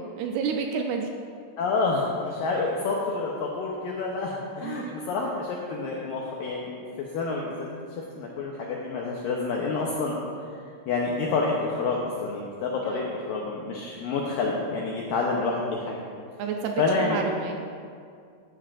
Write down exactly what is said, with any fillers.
انزل لي بالكلمة دي. آه، مش عارف سطر طابور كده لأ، بصراحة اكتشفت إن مؤخ يعني في ثانوي بالذات اكتشفت إن كل الحاجات دي ما لهاش لازمة، لإن أصلًا يعني دي طريقة إخراج أصلًا، يعني الكتابة طريقة إمم. إخراج مش مُدخَل يعني يتعلّم الواحد بيه حاجة. ما بتثبّتش فأنا يعني المعلومات.